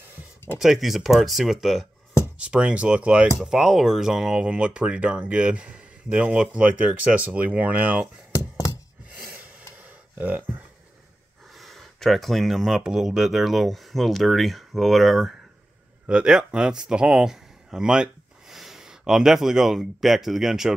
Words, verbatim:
I'll take these apart, see what the springs look like. The followers on all of them look pretty darn good. They don't look like they're excessively worn out. Uh, try cleaning them up a little bit. They're a little, little dirty, but whatever. But yeah, that's the haul. I might, I'm definitely going back to the gun show